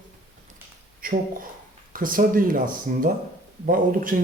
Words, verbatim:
çok kısa değil aslında. Oldukça